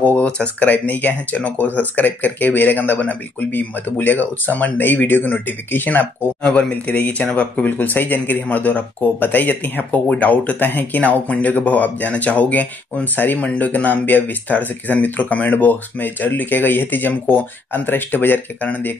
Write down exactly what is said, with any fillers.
वो सब्सक्राइब नहीं किया है चैनल को सब्सक्राइब करके बेल आइकन दबाना बिल्कुल भी मत भूलिएगा। उस समय नई वीडियो की नोटिफिकेशन आपको चैनल पर मिलती रहेगी। चैनल पर आपको बिल्कुल सही जानकारी हमारे द्वारा आपको बताई जाती है। आपको कोई डाउट होता है कि ना मंडियों के भाव आप जानना चाहोगे, उन सारी मंडियों के नाम भी आप विस्तार से किसान मित्रों कमेंट बॉक्स में जरूर लिखेगा। यह चीज हमको अंतरराष्ट्रीय बाजार के कारण देख